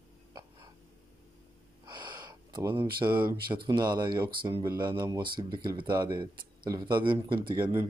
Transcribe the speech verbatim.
طب انا مش ه- مش هتهون عليا، اقسم بالله انا مواسيب لك البتاع ديت. البتاع دي ممكن تجنني.